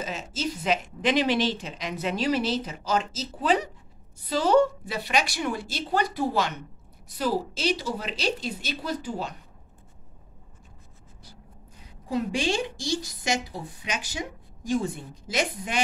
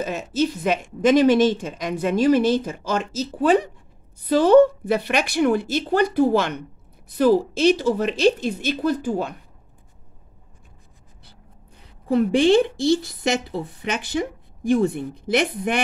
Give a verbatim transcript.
uh, if the denominator and the numerator are equal, so the fraction will equal to one. So eight over eight is equal to one. Compare each set of fraction using less than